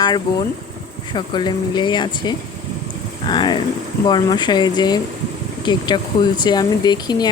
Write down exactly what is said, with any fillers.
আর বোন সকলে মিলেই আছে। আর বরমশাই যে কেকটা খুলছে, আমি দেখিনি